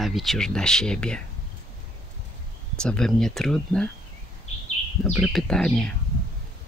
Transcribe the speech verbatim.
Stawić już dla siebie. Co we mnie trudne? Dobre pytanie.